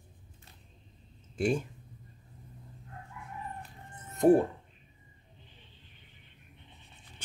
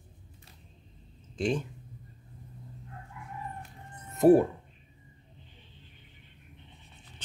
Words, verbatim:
Okay. Four.